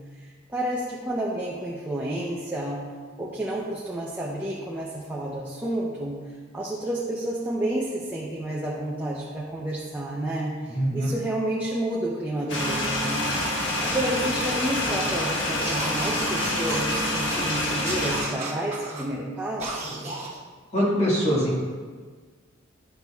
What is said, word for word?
Parece que quando alguém com influência ou que não costuma se abrir começa a falar do assunto, as outras pessoas também se sentem mais à vontade para conversar, né? Isso Uhum. realmente muda o clima do grupo. Agora, a gente também trata as pessoas mais pessoas se sentirem seguras para dar esse primeiro passo? Quando pessoas